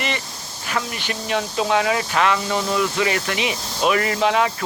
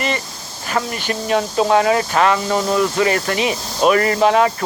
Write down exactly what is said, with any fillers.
삼십 년 동안을 장로 노릇을 했으니 얼마나